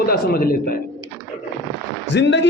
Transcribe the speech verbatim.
समझ लेता है। जिंदगी